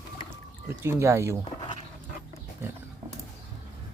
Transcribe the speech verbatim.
ตัวจริงใหญ่อยู่เนี่ย